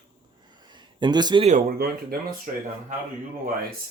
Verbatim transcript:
In this video we're going to demonstrate on how to utilize